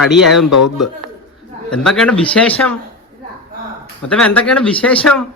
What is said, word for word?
അടിയായെന്ന് തോന്നുന്നു. എന്തൊക്കെയാണ് വിശേഷം? മൊത്തം എന്തൊക്കെയാണ് വിശേഷം?